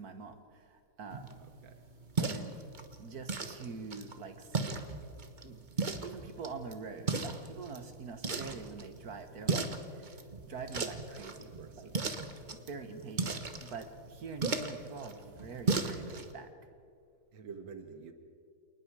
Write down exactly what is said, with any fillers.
my mom. Uh, okay. Just to like see people on the road, like people in Australia when they drive, they're like driving like crazy, like very impatient. But here in New York, people are very, very laid back. Have you ever been to the U?